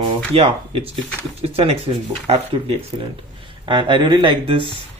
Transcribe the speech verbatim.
Uh, yeah, it's, it's it's it's an excellent book, absolutely excellent, and I really like this